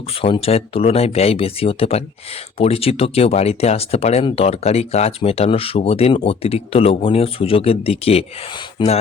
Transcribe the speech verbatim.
সঞ্চয়ের তুলনায় ব্যয় বেশি হতে পারে। পরিচিত কেউ বাড়িতে আসতে পারেন। দরকারি কাজ মেটানোর শুভ দিন। অতিরিক্ত লোভনীয় সুযোগের দিকে না